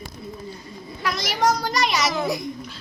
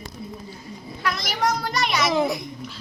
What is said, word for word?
Panglima mo na yan. Oh.